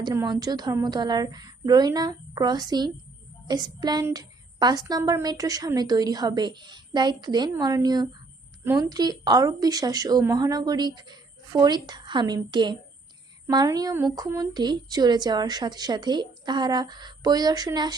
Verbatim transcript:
মঞ্চ, ধর্মতলার রোইনা ক্রসিং এসপ্ল্যান্ড পাঁচ নম্বর মেট্রোর সামনে তৈরি হবে। দায়িত্ব দেন মাননীয় মন্ত্রী অরূপ বিশ্বাস ও মহানগরিক ফরিদ হামিমকে। মাননীয় মুখ্যমন্ত্রী চলে যাওয়ার সাথে সাথে তাহারা পরিদর্শনে আসেন